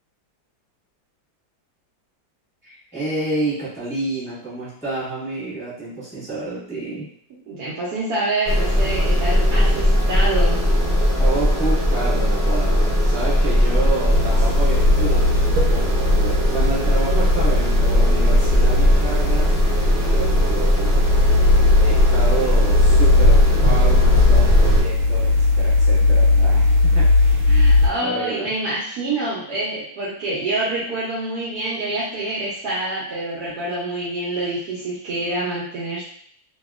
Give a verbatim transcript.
Hey, Catalina, ¿cómo estás, amiga? Tiempo sin saber de ti. Tiempo sin saber, no sé qué tal has estado. Todo cool, Carlos, no jodas. Tú sabes que yo trabajo y estudio. Cuando el trabajo está bien, pero la universidad me carga de locura. He estado súper ocupado con todos los proyectos, etcétera, etcétera. Ah, la Ay, verdad. me imagino, eh, porque yo recuerdo muy bien, yo ya estoy egresada, pero recuerdo muy bien lo difícil que era mantener